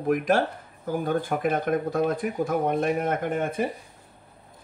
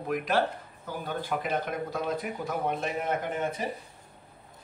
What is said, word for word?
বইটা এবং ধরো ছকের আকারে কোথাও আছে, কোথাও অনলাইনের আকারে আছে।